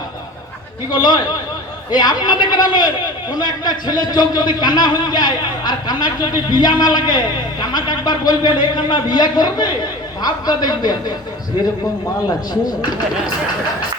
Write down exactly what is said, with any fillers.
কি গো লয় এই আপনাদের গ্রামের কোন একটা ছেলের চোখ যদি কানা হয়ে যায় আর কানার যদি বিয়া না লাগে কানাকে একবার বলবেন এই কানা বিয়া করবে ভাবটা দেখবেন সেরকম মাল আছে।